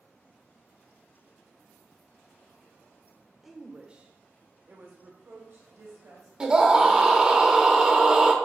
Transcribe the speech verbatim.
English. There was reproach, disgust.